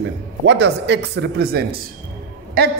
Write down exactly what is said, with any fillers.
What does X represent? X